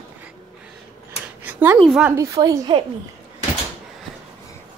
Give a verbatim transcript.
Let me run before he hit me.